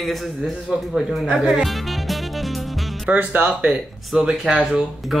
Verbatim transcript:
This is this is what people are doing nowadays. Okay. First outfit, it's a little bit casual.